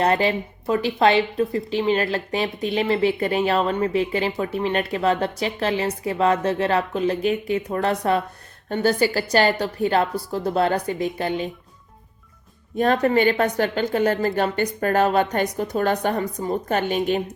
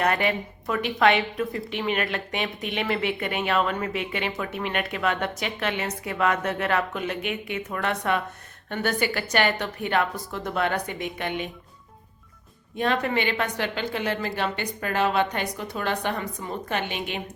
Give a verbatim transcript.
तैयार है। पैंतालीस टू पचास मिनट लगते हैं पतीले में बेक करें या ओवन में बेक करें। चालीस मिनट के बाद आप चेक कर लें। उसके बाद अगर आपको लगे कि थोड़ा सा अंदर से कच्चा है तो फिर आप उसको दोबारा से बेक कर लें। यहाँ पे मेरे पास पर्पल कलर में गम पेस्ट पड़ा हुआ था, इसको थोड़ा सा हम स्मूथ कर लेंगे।